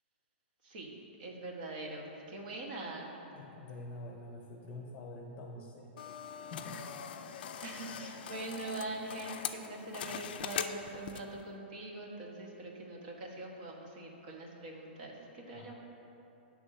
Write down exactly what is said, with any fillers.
Sí, es verdadero. ¡Qué buena! Bueno, bueno, me fui triunfador entonces. Bueno, Ángel, qué placer haber jugado este un rato contigo. Entonces espero que en otra ocasión podamos seguir con las preguntas. Que te vaya